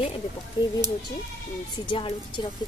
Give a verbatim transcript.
एबे पकेबी होची सिजा आलू किछि रखि